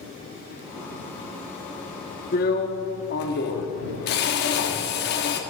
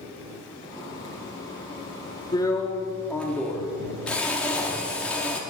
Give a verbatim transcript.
Drill on board.